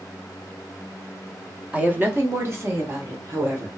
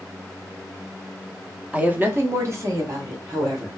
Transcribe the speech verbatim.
I have nothing more to say about it, however.